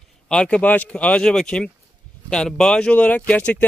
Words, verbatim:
Arka bağış ağaca bakayım. Yani bağış olarak gerçekten